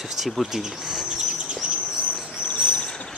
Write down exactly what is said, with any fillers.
в цій будівлі.